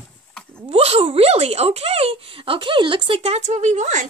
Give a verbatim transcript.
Whoa, really? Okay. Okay, looks like that's what we want.